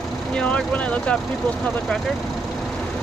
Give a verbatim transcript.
You know, like when I look up people's public record.